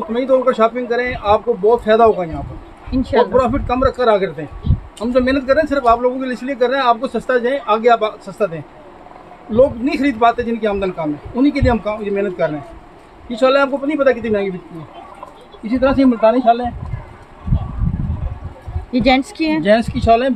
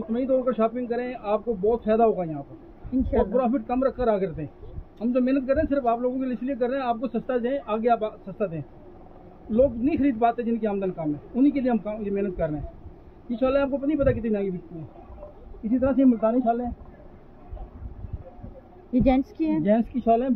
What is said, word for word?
नहीं तो उनका शॉपिंग करें, आपको बहुत फायदा होगा यहाँ पर इंशाल्लाह। प्रॉफिट कम रख कर आ करते हैं। हम जो मेहनत कर रहे हैं सिर्फ आप लोगों के लिए इसलिए कर रहे हैं, आपको सस्ता जाए, आगे आप सस्ता दें। लोग नहीं खरीद पाते जिनकी आमदन कम है, उन्हीं के लिए हम काम ये मेहनत कर रहे हैं। ये शालें आपको नहीं पता कितनी महंगी बिकती है। इसी तरह से मुल्तानी शालें, ये जेंट्स की हैं, जेंट्स की शालें